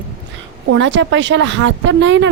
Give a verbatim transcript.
कोणाच्या पैशाला हात तर नाही ना